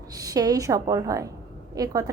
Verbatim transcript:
সেই সফল হয়। এ কথা